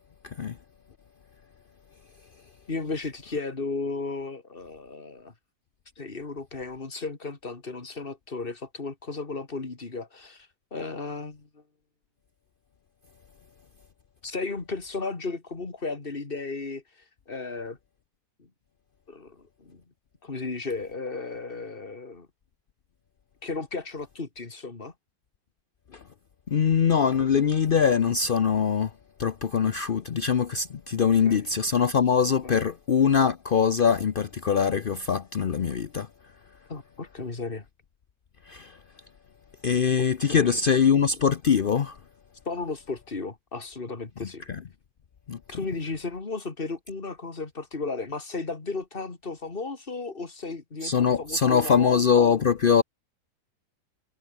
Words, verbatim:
Ok. Io invece ti chiedo, eh, sei europeo, non sei un cantante, non sei un attore, hai fatto qualcosa con la politica. Eh, sei un personaggio che comunque ha delle idee, eh, come si dice, eh, che non piacciono a tutti, insomma. No, non- le mie idee non sono troppo conosciute. Diciamo che s- ti do un Ok, indizio. Sono famoso vai. per una cosa in particolare che ho fatto nella mia vita. Ah, porca miseria. E ti Ok. chiedo, sei uno sportivo? Sono uno sportivo, assolutamente sì. Ok, ok. Tu mi dici sei famoso per una cosa in particolare, ma sei davvero tanto famoso o sei diventato Sono, famoso sono una volta? famoso proprio